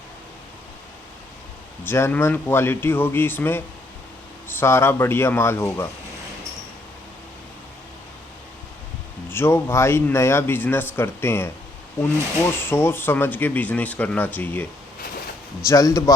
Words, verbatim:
Genuine quality होगी, इसमें सारा बढ़िया माल होगा। जो भाई नया बिजनेस करते हैं उनको सोच समझ के बिजनेस करना चाहिए। जल्द